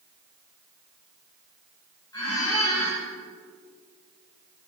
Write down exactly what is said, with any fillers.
(no speech)